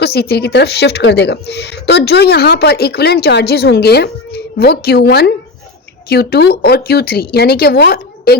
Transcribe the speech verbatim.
को सी थ्री की तरफ शिफ्ट कर देगा। तो जो यहाँ पर इक्विवेलेंट चार्जेस होंगे वो क्यू वन, क्यू टू और क्यू थ्री यानी कि वो एक